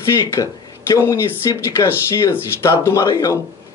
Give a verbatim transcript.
Fica, que é o município de Caxias, estado do Maranhão.